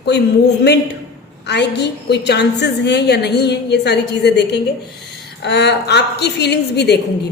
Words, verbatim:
कोई मूवमेंट आएगी, कोई चांसेस हैं या नहीं है, ये सारी चीज़ें देखेंगे। आपकी फीलिंग्स भी देखूंगी।